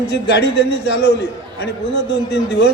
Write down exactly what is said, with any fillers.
गाडी त्यांनी चालवली आणि पुन्हा दोन तीन दिवस